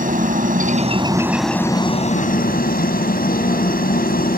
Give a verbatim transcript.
(no speech)